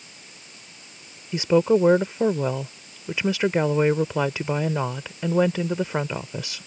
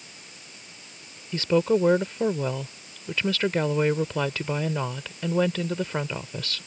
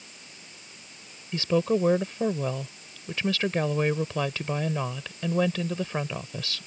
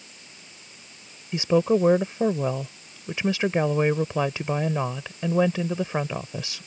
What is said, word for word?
He spoke a word of farewell, which Mister Galloway replied to by a nod, and went into the front office.